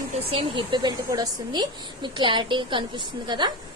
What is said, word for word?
Same hip belt కూడా వస్తుంది. మీకు క్లారిటీగా కనిపిస్తుంది కదా.